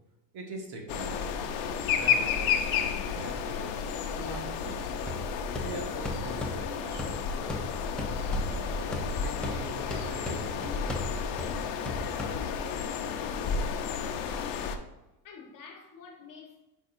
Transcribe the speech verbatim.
It is tricky. And one clear approach is prevention. Treating diseases early prevents long term damage. And that's what makes